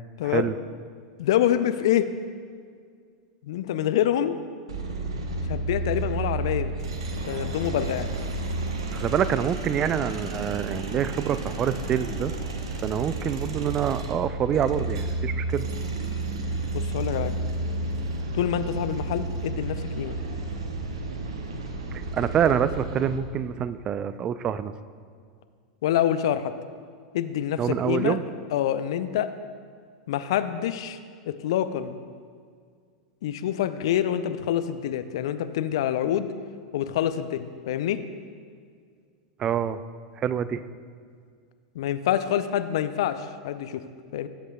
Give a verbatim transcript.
تمام. حلو. ده مهم في ايه؟ ان انت من غيرهم مش هتبيع تقريبا ولا عربيه بدون مبالغه يعني. خلي بالك انا ممكن يعني انا أنا يعني ليا خبره في حوار السيلز ده، فانا ممكن برضه ان انا اقف وابيع برضه يعني مفيش مشكله. بص هقول لك على حاجه، طول ما انت صاحب المحل ادي لنفسك قيمه. انا فاهم، انا بس بتكلم ممكن مثلا في في اول شهر مثلا ولا اول شهر حتى ادي لو لنفسك من اول قيمه. يوم. اه ان انت محدش اطلاقا يشوفك غير وانت بتخلص الديلات، يعني وانت بتمضي على العقود وبتخلص الدنيا، فاهمني؟ اه حلوه دي. ما ينفعش خالص حد، ما ينفعش حد يشوفك، فاهم؟